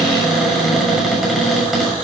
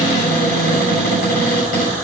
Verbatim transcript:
(no speech)